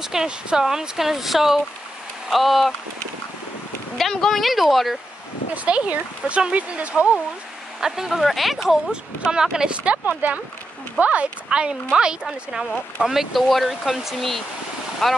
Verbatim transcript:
Just gonna, so I'm just gonna show uh, them going into water. I'm gonna stay here. For some reason, there's holes. I think those are ant holes, so I'm not gonna step on them. But I might. I'm just gonna. I won't. I'll make the water come to me. I don't.